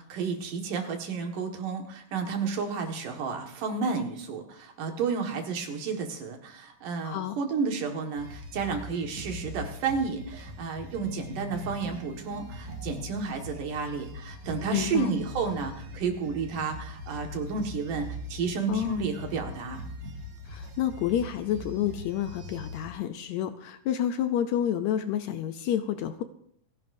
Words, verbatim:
可以提前和亲人沟通，让他们说话的时候啊放慢语速，呃，多用孩子熟悉的词。呃，好。互动的时候呢，家长可以适时的翻译，呃，用简单的方言补充，减轻孩子的压力。等他适应以后呢，可以鼓励他呃主动提问，提升听力和表达。那鼓励孩子主动提问和表达很实用。日常生活中有没有什么小游戏或者互